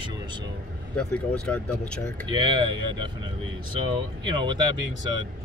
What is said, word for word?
sure. So definitely always got to double check. Yeah, yeah, definitely. So, you know, with that being said,